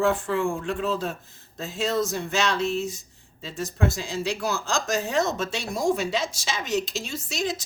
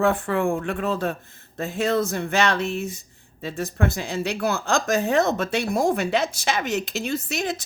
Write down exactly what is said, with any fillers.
rough road. Look at all the, the hills and valleys that this person, and they're going up a hill, but they moving. That chariot, can you see the